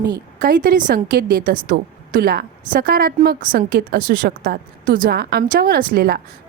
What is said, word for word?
मी काहीतरी संकेत देत असतो. तुला सकारात्मक संकेत असू शकतात. तुझा आमच्यावर असलेला